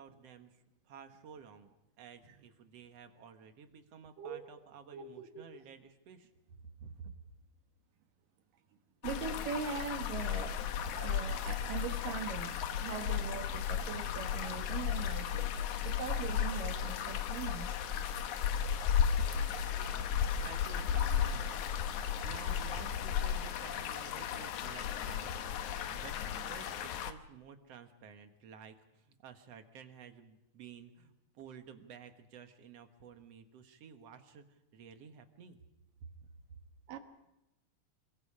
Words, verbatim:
without them for so long, as if they have already become a part of our emotional dead space. Because they have uh, uh, understanding how the world is supposed to be in their minds without losing their sense of humor. I think when young people become better, more transparent, like a curtain has been pulled back just enough for me to see what's really happening.